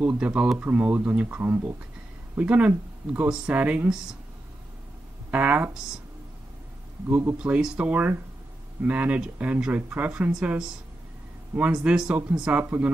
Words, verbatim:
developer mode on your Chromebook. We're gonna go settings, apps, Google Play Store, manage Android preferences. Once this opens up, we're gonna